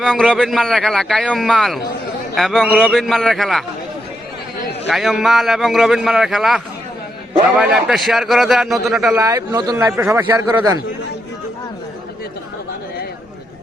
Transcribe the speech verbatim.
এবং রবিন মালের খেলা, কায়ম মাল এবং রবিন মালের খেলা, কায়ম মাল এবং রবিন মালের খেলা। সবাই লাইভটা শেয়ার করে দেন, নতুন একটা লাইভ, নতুন লাইভটা সবাই শেয়ার করে দেন।